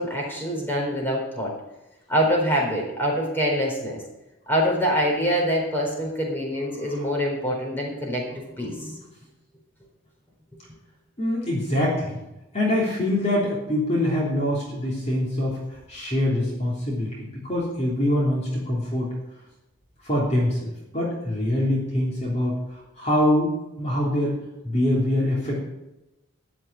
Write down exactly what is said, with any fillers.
actions done without thought, out of habit, out of carelessness, out of the idea that personal convenience is more important than collective peace. Mm, exactly. And I feel that people have lost the sense of shared responsibility because everyone wants to comfort for themselves but rarely thinks about how how their behavior affect